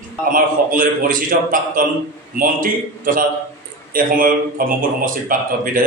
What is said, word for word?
আমাৰ সকলোৰে পৰিচিত প্ৰাক্তন মন্ত্ৰী তথা এই সময়ৰ ধৰ্মপুৰ সমষ্টিৰ প্ৰাক্তন বিধায়ক